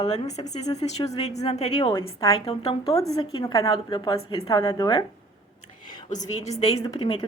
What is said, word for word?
você precisa assistir os vídeos anteriores, tá? Então, estão todos aqui no canal do Propósito Restaurador, os vídeos desde o primeiro